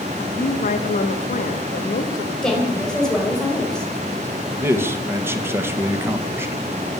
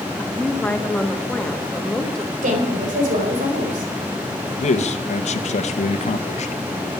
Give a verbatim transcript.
We thrive along the plan, but most of the day, as well as others. This I have successfully accomplished.